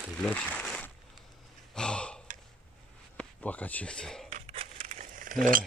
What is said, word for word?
w lecie. Oh, płakać się chce. Ech.